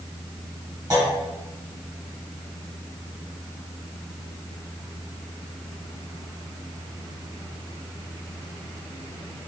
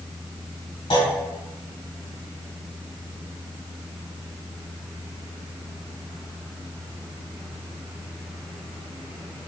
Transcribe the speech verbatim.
(no speech)